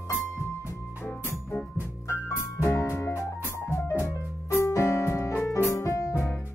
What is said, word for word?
(no speech)